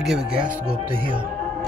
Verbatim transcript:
Give a gas to go up the hill.